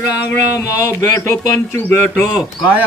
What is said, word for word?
राम राम आओ बैठो पंचू बैठो।